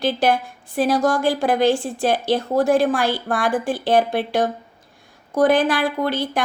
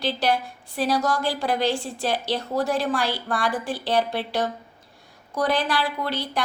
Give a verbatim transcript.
ിട്ട് സിനഗോഗിൽ പ്രവേശിച്ച് യഹൂദരുമായി വാദത്തിൽ ഏർപ്പെട്ടു. കുറെ നാൾ കൂടി